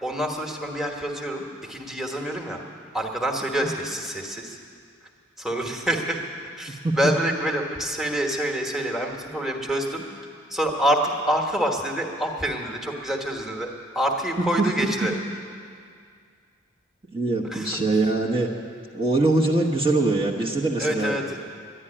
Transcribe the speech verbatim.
Ondan sonra işte ben bir harfi atıyorum. İkinciyi yazamıyorum ya. Arkadan söylüyor sessiz sessiz. Sonra ben direkt böyle söyle söyle söyle. Ben bütün problemi çözdüm. Sonra artık artı bas dedi. Aferin dedi. Çok güzel çözdün dedi. Artıyı koydu geçti. İyi yapmış ya yani. O öyle hocalar güzel oluyor ya. Bizde de Evet mesela evet.